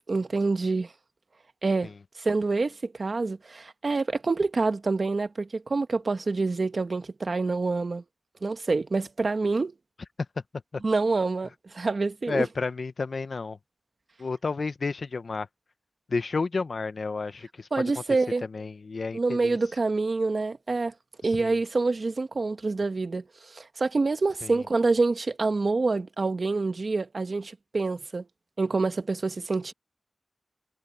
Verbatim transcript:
Entendi. É, Sim. sendo esse caso, é é complicado também, né, porque como que eu posso dizer que alguém que trai não ama? Não sei, mas pra mim, não ama, sabe assim? É, pra mim também não. Ou talvez deixa de amar. Deixou de amar, né, eu acho que isso pode Pode acontecer ser, também e é no meio do infeliz. caminho, né. É, e aí Sim, são os desencontros da vida. Só que mesmo assim, sim. quando a gente amou a alguém um dia, a gente pensa em como essa pessoa se sentiu.